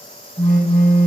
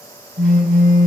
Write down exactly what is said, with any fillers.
Mm-hmm.